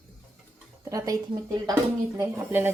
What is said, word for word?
तर आता इथे मी तेल टाकून घेतलंय. आपल्याला